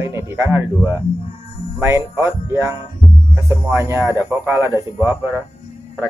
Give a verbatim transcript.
Ini di kan ada dua main out yang kesemuanya ada vokal, ada subwoofer,